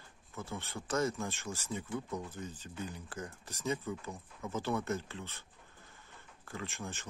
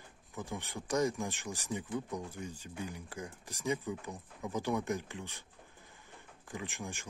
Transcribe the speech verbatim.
Потом все тает, начало, снег выпал, вот видите, беленькое. Это снег выпал, а потом опять плюс. Короче, начал